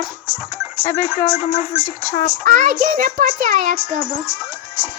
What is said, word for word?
Evet gördüm, azıcık çarptım. Aa gene pati ayakkabı.